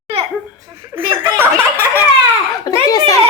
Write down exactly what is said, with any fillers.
Dede. Dede.